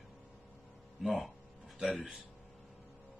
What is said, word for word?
Но, повторюсь,